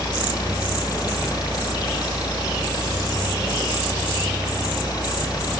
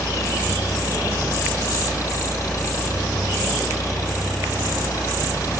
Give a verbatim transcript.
(no speech)